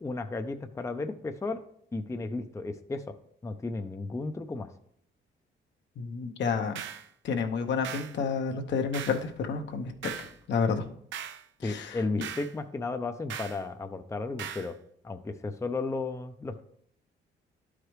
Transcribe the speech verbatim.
unas galletas para dar espesor y tienes listo. Es eso, no tiene ningún truco más. Ya tiene muy buena pinta los tallarines verdes peruanos con bistec, la verdad. Sí, el bistec más que nada lo hacen para aportar algo, pero aunque sea solo los, los